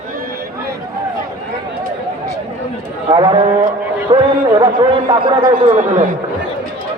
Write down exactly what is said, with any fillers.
আবারও সোহেল, এবার সোহেল কাকুরা গায়ে চলে গেলেন।